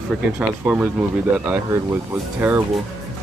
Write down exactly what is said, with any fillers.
Freaking Transformers movie that I heard was, was terrible.